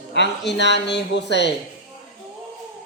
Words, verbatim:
Ang ina ni Jose.